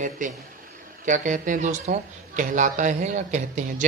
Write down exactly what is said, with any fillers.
कहते हैं, क्या कहते हैं दोस्तों, कहलाता है या कहते हैं।